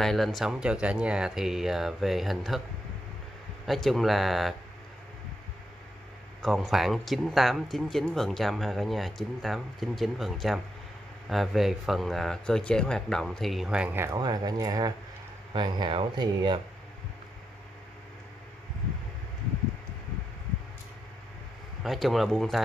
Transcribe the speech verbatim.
Nay lên sóng cho cả nhà thì về hình thức nói chung là còn khoảng chín mươi tám chín mươi chín phần trăm ha cả nhà, chín mươi tám chín mươi chín phần trăm. À, về phần à, cơ chế hoạt động thì hoàn hảo ha cả nhà ha. Hoàn hảo thì à, nói chung là buông tay